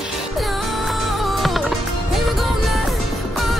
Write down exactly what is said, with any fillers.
(no speech)